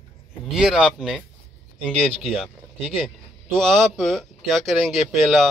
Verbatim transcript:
Gear आपने engage किया, ठीक है। तो आप क्या करेंगे, पहला